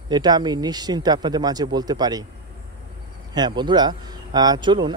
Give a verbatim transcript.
এটা আমি নিশ্চিন্তে আপনাদের মাঝে বলতে পারি। হ্যাঁ বন্ধুরা, চলুন